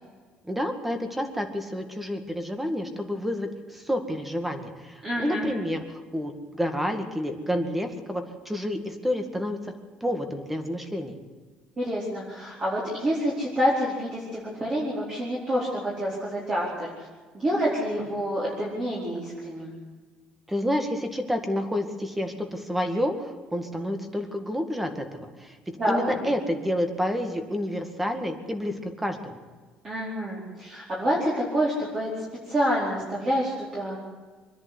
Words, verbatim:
Да, поэты часто описывают чужие переживания, чтобы вызвать сопереживание. Мгм. Например, у Горалик или Гондлевского чужие истории становятся поводом для размышлений. Интересно. А вот если читатель видит в стихотворении вообще не то, что хотел сказать автор, делает ли его это менее искренним? Ты знаешь, если читатель находит в стихе что-то свое, он становится только глубже от этого. Ведь именно Так. это делает поэзию универсальной и близкой каждому. Мгм. А бывает ли такое, что поэт специально оставляет что-то